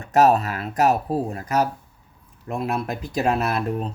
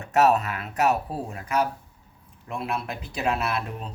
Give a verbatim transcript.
เก้าหางเก้าคู่นะครับลองนำไปพิจารณาดู